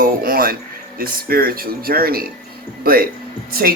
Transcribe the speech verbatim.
go on this spiritual journey, but take